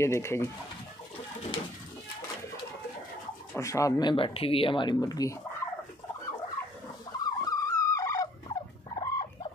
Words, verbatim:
ये देखे जी, और साथ में बैठी हुई है हमारी मुर्गी।